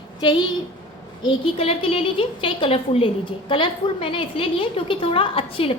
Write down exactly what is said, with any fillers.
चाहे एक ही कलर के ले लीजिए चाहे कलरफुल ले लीजिए। कलरफुल मैंने इसलिए लिए क्योंकि थोड़ा अच्छी